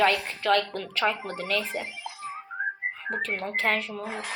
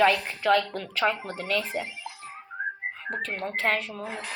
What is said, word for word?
Cayk, Cayk, Cayk mıdır neyse. Bu kimden? Kenji mi?